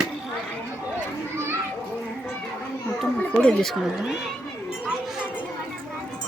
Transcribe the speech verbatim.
మొత్తం ఫోటో తీసుకుని వద్దాం.